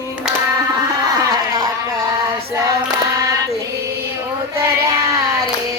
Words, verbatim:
આકાશમાંથી ઉતર્યા રે